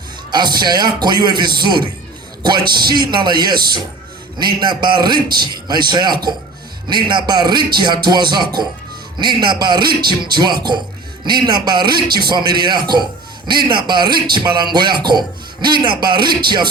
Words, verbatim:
afya yako iwe vizuri kwa jina la Yesu. Ninabariki maisha yako, ninabariki hatua zako, ninabariki mji wako, ninabariki familia yako, ninabariki malango yako, ninabariki